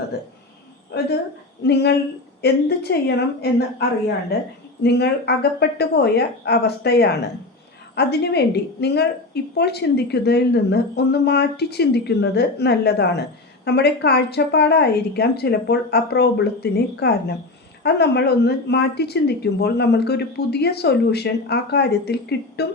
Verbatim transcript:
അത് അത് നിങ്ങൾ എന്ത് ചെയ്യണം എന്ന് അറിയാണ്ട് നിങ്ങൾ അകപ്പെട്ടു പോയ അവസ്ഥയാണ്. അതിനുവേണ്ടി നിങ്ങൾ ഇപ്പോൾ ചിന്തിക്കുന്നതിൽ നിന്ന് ഒന്ന് മാറ്റി ചിന്തിക്കുന്നത് നല്ലതാണ്. നമ്മുടെ കാഴ്ചപ്പാടായിരിക്കാം ചിലപ്പോൾ ആ പ്രോബ്ലത്തിന് കാരണം. അത് നമ്മൾ ഒന്ന് മാറ്റി ചിന്തിക്കുമ്പോൾ നമ്മൾക്കൊരു പുതിയ സൊല്യൂഷൻ ആ കാര്യത്തിൽ കിട്ടും